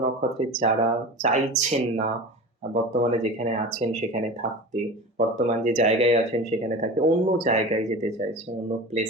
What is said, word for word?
নক্ষত্রের যারা চাইছেন না বর্তমানে যেখানে আছেন সেখানে থাকতে, বর্তমান যে জায়গায় আছেন সেখানে থাকতে অন্য জায়গায় যেতে চাইছেন, অন্য প্লেস